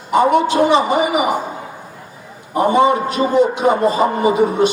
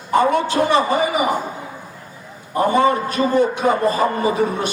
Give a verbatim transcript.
আলোচনা হয় না। আমার যুবকরা মুহাম্মদুর